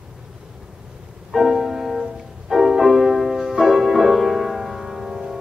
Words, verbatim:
(no speech)